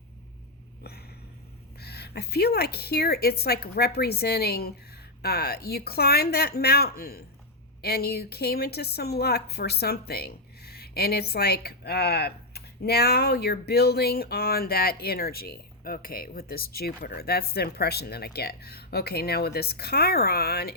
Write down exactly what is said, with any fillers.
I feel like here it's like representing uh, you climbed that mountain and you came into some luck for something. And it's like uh, now you're building on that energy. Okay, with this Jupiter, that's the impression that I get. Okay, now with this Chiron,